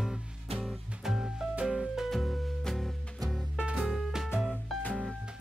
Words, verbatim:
(no speech)